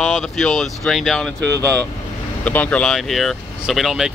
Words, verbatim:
All the fuel is drained down into the, the bunker line here, so we don't make